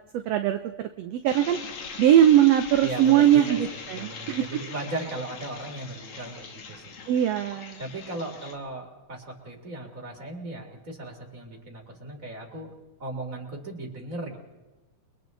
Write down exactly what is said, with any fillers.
Sutradara itu tertinggi karena kan dia yang mengatur Iya bener semuanya juga gitu sih, kan. bener bener. Jadi wajar kalau ada orang yang berpikiran kayak gitu sih. Iya. Tapi kalau kalau pas waktu itu yang aku rasain ya itu salah satu yang bikin aku seneng kayak aku omonganku tuh didengar gitu.